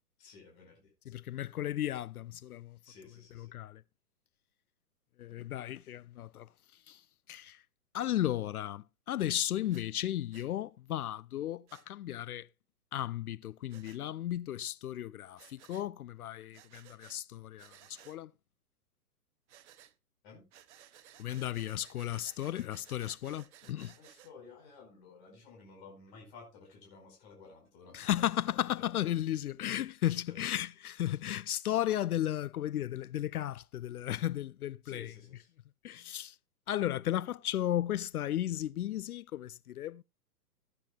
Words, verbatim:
Sì, è venerdì. Sì, perché mercoledì Adams, ora abbiamo fatto sì, mente sì, locale. Sì. Eh, dai, è andata. Allora, adesso invece io vado a cambiare ambito, quindi l'ambito è storiografico. Come vai, come andavi a storia a scuola? Eh? Come andavi a scuola a storia? A storia a scuola? A storia, eh, allora, diciamo che non l'ho mai fatta perché giocavamo a scala quaranta. Bellissimo. Cioè, storia del, come dire, delle, delle carte del, del, del play. Sì, sì, sì. Allora, te la faccio questa easy peasy, come si direbbe?